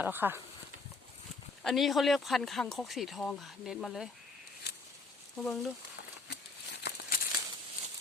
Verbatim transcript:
แล้วค่ะอันนี้เขาเรียกพันธุ์คางคกสีทองค่ะเน็ตมาเลยมาเบิ่งดู